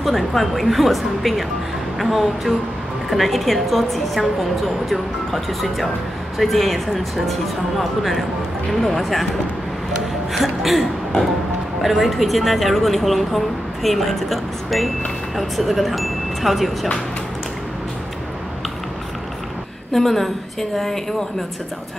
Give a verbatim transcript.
不能怪我，因为我生病了，然后就可能一天做几项工作，我就跑去睡觉了，所以今天也是很迟起床，哇，不能了，你们懂我想。By the way， 推荐大家，如果你喉咙痛，可以买这个 spray， 还有吃这个汤，超级有效。那么呢，现在因为我还没有吃早餐，